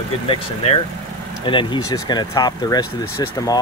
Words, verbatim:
A good mix in there. And then he's just going to top the rest of the system off.